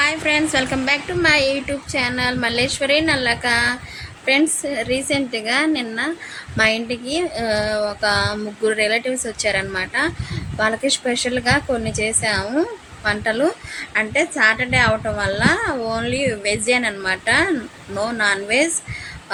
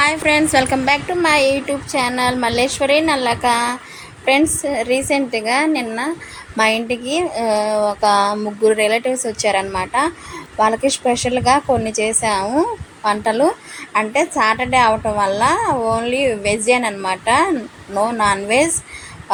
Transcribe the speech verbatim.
Hi friends, welcome back to my YouTube channel Malleswari నల్లక. Friends, రీసెంట్గా నిన్న మా ఇంటికి ఒక ముగ్గురు రిలేటివ్స్ వచ్చారనమాట. వాళ్ళకి స్పెషల్గా కొన్ని చేసాము వంటలు. అంటే సాటర్డే అవటం వల్ల ఓన్లీ వెజ్ అనమాట, నో నాన్ వెజ్.